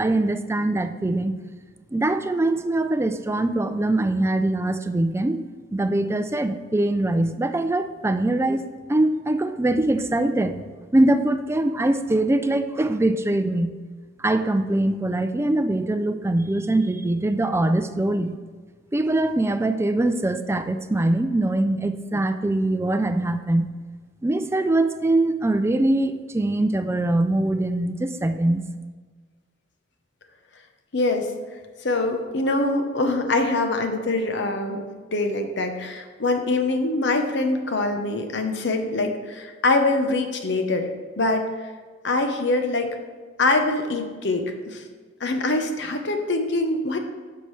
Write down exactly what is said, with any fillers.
I understand that feeling. That reminds me of a restaurant problem I had last weekend. The waiter said plain rice, but I heard paneer rice and I got very excited. When the food came, I stared it like it betrayed me. I complained politely and the waiter looked confused and repeated the order slowly. People at nearby tables uh, started smiling, knowing exactly what had happened. Misheard words can uh, really change our uh, mood in just seconds. Yes, so you know, I have another uh, day like that. One evening, my friend called me and said, like, I will reach later, but I hear, like, I will eat cake. And I started thinking, what